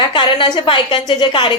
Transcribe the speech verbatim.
कारण असे बायकांचे जे कार्य